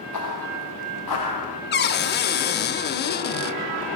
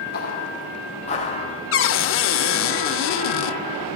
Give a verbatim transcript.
(no speech)